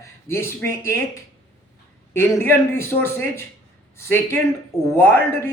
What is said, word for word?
जिसमें एक Indian resources, second world